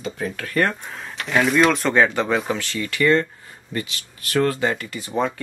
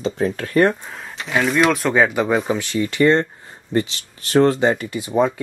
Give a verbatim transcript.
the printer here, and we also get the welcome sheet here which shows that it is working.